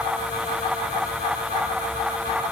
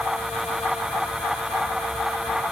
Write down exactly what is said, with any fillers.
(no speech)